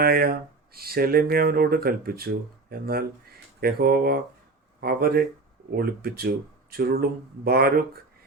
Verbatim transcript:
ായ ശെലെമ്യാവിനോട് കൽപ്പിച്ചു. എന്നാൽ യഹോവ അവരെ ഒളിപ്പിച്ചു. ചുരുളും ബാരൂക്ക്